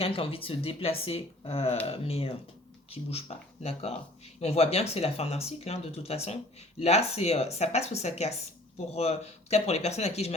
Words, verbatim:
Quelqu'un qui a envie de se déplacer, euh, mais euh, qui ne bouge pas, d'accord? On voit bien que c'est la fin d'un cycle, hein, de toute façon. Là, c'est, euh, ça passe ou ça casse. Pour, euh, en tout cas, pour les personnes à qui je